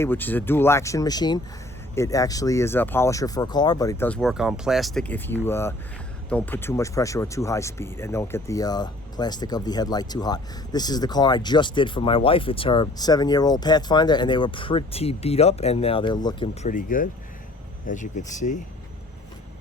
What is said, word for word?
which is a dual action machine. It actually is a polisher for a car, but it does work on plastic if you uh, don't put too much pressure or too high speed and don't get the uh, plastic of the headlight too hot. This is the car I just did for my wife. It's her seven-year-old Pathfinder, and they were pretty beat up, and now they're looking pretty good, as you could see.